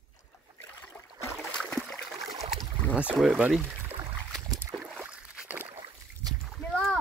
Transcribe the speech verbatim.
Nice work, buddy.